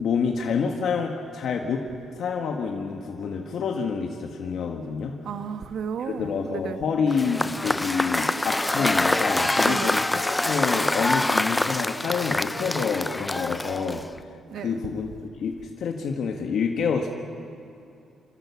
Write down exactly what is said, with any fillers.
몸이 잘못 사용 잘 못 사용하고 있는 부분을 풀어주는 게 진짜 중요하거든요. 아 그래요? 예를 들어서 네네. 허리 쪽이 아프니까 어느 부분을 사용 못해서 그런 거라서 네. 그 부분 스트레칭 통해서 일깨워주고